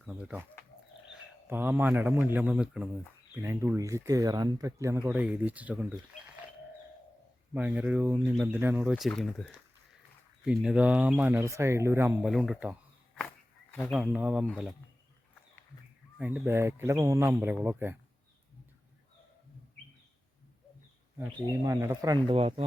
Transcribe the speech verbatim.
നിൽക്കുന്നത് കേട്ടോ. അപ്പോൾ ആ മനയുടെ മുന്നിൽ നമ്മൾ നിൽക്കണത്. പിന്നെ അതിൻ്റെ ഉള്ളിൽ കയറാൻ പറ്റില്ല എന്നൊക്കെ അവിടെ എഴുതി വെച്ചിട്ടൊക്കെ ഉണ്ട്. ഭയങ്കര ഒരു നിബന്ധനയാണ് ഇവിടെ വെച്ചിരിക്കുന്നത്. പിന്നെ ഇതാ മനയുടെ സൈഡിൽ ഒരു അമ്പലം ഉണ്ട് കേട്ടോ. അതാ കാണുന്ന ആ അമ്പലം. അതിൻ്റെ ബാക്കിലെ തോന്നുന്ന അമ്പലങ്ങളൊക്കെ. അപ്പോൾ ഈ മനയുടെ ഫ്രണ്ട് ഭാഗത്ത്